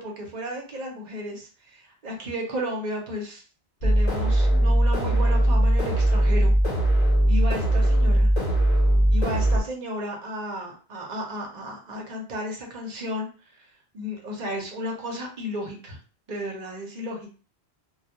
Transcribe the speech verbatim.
porque fuera de que las mujeres de aquí de Colombia pues tenemos no una muy buena fama en el extranjero, iba esta señora, iba esta señora a, a, a, a, a cantar esta canción. O sea, es una cosa ilógica, de verdad es ilógica.